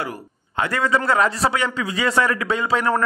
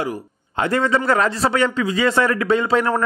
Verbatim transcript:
అదేవిధంగా Rajya Sabha MP Vijayasai Reddy bail పైన ఉన్న